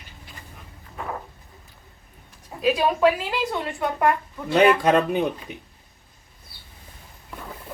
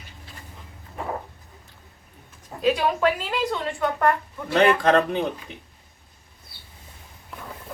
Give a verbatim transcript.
याच्यावर पन्नी नाही सोनूच पप्पा नाही खराब नाही होत ती.